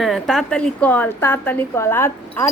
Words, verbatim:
হ্যাঁ তাড়াতাড়ি কল তাড়াতাড়ি কল আর